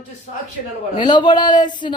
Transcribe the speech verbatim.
సాక్షి నిలబడాలి నిలబడాలి